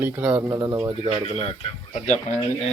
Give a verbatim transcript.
ਖਿਲਾਰਨ ਵਾਲਾ ਨਵਾਂ ਜੁਗਾੜ ਬਣਾ ਕੇ ਅੱਜ ਆਪਾਂ